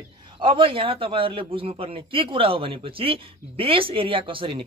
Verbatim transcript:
अब यहाँ तपाईहरुले बुझ्नुपर्ने के कुरा हो भनेपछि बेस एरिया कसरी